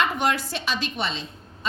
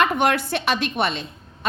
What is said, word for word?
साठ वर्ष से अधिक वाले